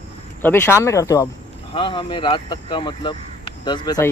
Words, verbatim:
तो अभी शाम में करते हो आप? हाँ हाँ, मैं रात तक का मतलब दस बजे